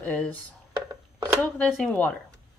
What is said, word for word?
is soak this in water.